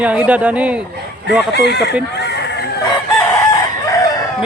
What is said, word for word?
Yang edad ani dua katuig kapin.